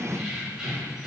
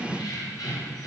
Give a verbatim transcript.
(no speech)